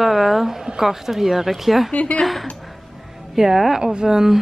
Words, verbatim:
Wel een korter jurkje. Ja. Ja, of een